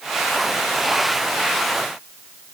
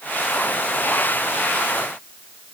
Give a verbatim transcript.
(no speech)